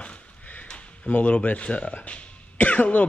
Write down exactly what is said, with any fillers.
I'm a little bit, uh, a little